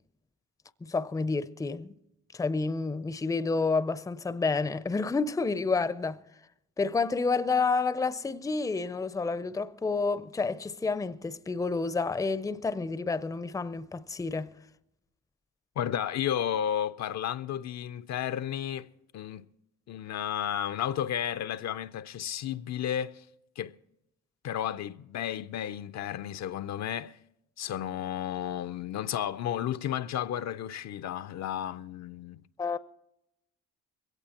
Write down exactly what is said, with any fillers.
Non so come dirti, cioè mi, mi ci vedo abbastanza bene per quanto mi riguarda. Per quanto riguarda la, la classe G, non lo so, la vedo troppo, cioè eccessivamente spigolosa e gli interni, ti ripeto, non mi fanno impazzire. Guarda, io parlando di interni, un- una- un'auto che è relativamente accessibile, che però ha dei bei bei interni, secondo me, sono, non so, mo, l'ultima Jaguar che è uscita, la,